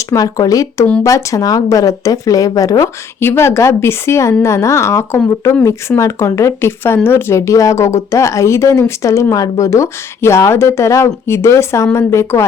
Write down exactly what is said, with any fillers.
ಮಾಡ್ಕೊಳ್ಳಿ, ತುಂಬಾ ಚೆನ್ನಾಗಿ ಬರುತ್ತೆ ಫ್ಲೇವರು. ಇವಾಗ ಬಿಸಿ ಅನ್ನನ ಹಾಕೊಂಡ್ಬಿಟ್ಟು ಮಿಕ್ಸ್ ಮಾಡ್ಕೊಂಡ್ರೆ ಟಿಫನ್ನು ರೆಡಿ ಆಗೋಗುತ್ತೆ. ಐದೇ ನಿಮಿಷದಲ್ಲಿ ಮಾಡ್ಬೋದು. ಯಾವುದೇ ತರ ಇದೇ ಸಾಮಾನು ಬೇಕು